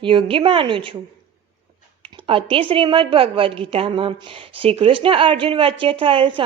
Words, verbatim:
યોગ્ય માનું છું. અતિ શ્રીમદ ભગવદ્ ગીતામાં શ્રી કૃષ્ણ અર્જુન વચ્ચે થયેલ